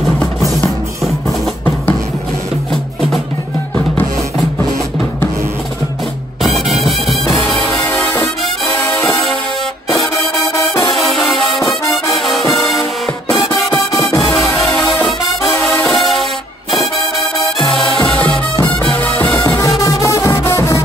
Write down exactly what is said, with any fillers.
(no speech)